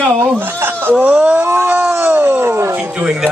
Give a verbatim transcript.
Oh! Keep doing that.